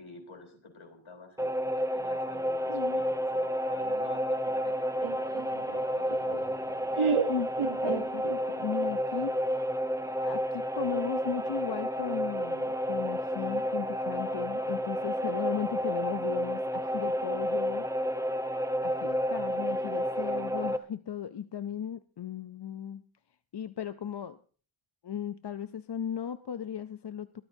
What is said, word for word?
Y por eso te preguntaba si aquí comemos mucho igual con, con ají, con picante. Entonces generalmente tenemos, digamos, ají de pollo, ají de carne, ají de cerdo y todo. Y también, mm, y pero como mm, tal vez eso no podrías hacerlo tú